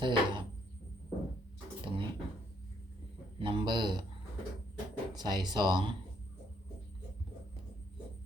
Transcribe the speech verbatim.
เตอร์ครับตรงนี้ number ใส่สอง